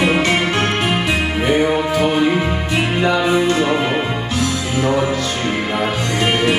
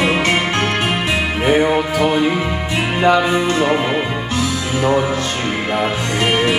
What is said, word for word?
夫婦になるのも命がけ